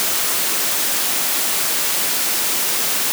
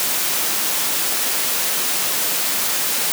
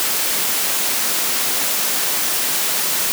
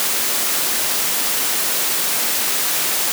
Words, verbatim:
(no speech)